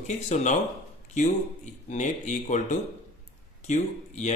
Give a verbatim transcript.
Okay, so now Q net equal to Q